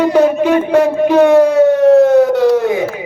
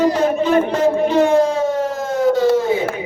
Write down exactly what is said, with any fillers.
टक्के टक्के